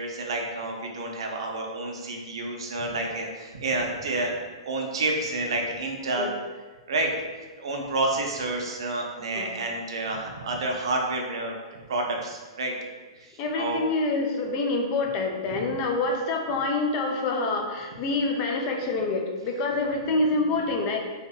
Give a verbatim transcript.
say like uh, we don't have our own C P Us, uh, like uh, yeah, their own chips, uh, like Intel, right? Own processors, uh, and uh, other hardware uh, products, right? Everything Oh, is being imported, then uh, what's the point of uh, we manufacturing it, because everything is importing, right?